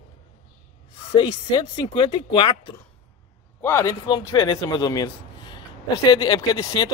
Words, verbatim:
seiscentos e cinquenta e quatro. quarenta quilômetros de diferença mais ou menos. Deve ser de, é porque é de cento